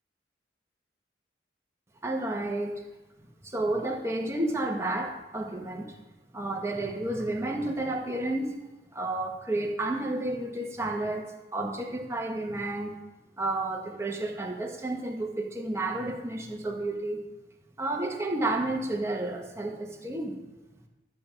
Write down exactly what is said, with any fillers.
Alright. So the pageants are bad argument. Uh, they reduce women to their appearance, uh, create unhealthy beauty standards, objectify women, uh, they pressure contestants into fitting narrow definitions of beauty, uh, which can damage their self esteem.